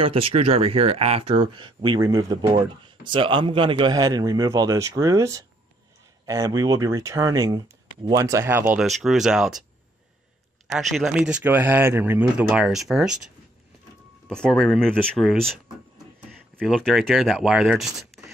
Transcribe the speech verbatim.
with the screwdriver here after we remove the board. So I'm going to go ahead and remove all those screws, and we will be returning once I have all those screws out. Actually, let me just go ahead and remove the wires first before we remove the screws. If you look right there, that wire there, just